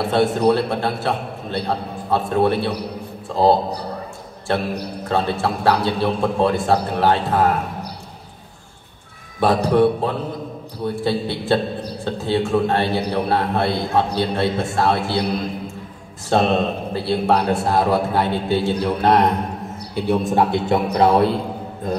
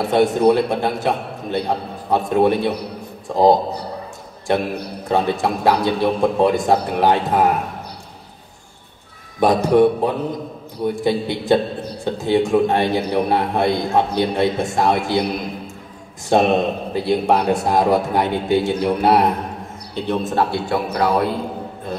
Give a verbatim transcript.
Saya seru oleh pandang cah, mulai at seru oleh nyo, so jeng kerana jang tam yen nyo pun body sat yang lain tha, bah thưa pun thưa tranh picit setia klun ai yen nyo na hai at mien ai pasau jeng sel để dương ban rasa ruat ngai ni te yen nyo na yen nyo sedap di jong kroi